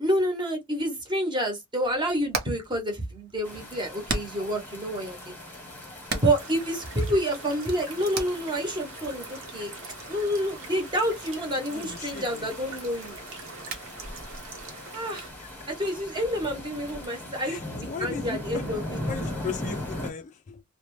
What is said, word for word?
No, no, no. If it's strangers, they will allow you to do it because they, f- they will be like, okay, it's your work, you know what you're doing. But if it's people you're from, be like, no, no, no, no, are you sure this one is okay? No, no, no. They doubt you more than even strangers that don't know you. Ah, I told you, anytime I'm doing my home, my sister, I used to be Why did angry you at the end of it. why did you personally put an